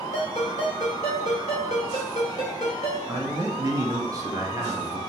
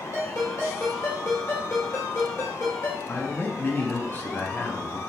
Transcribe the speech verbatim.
I admit many notes that I have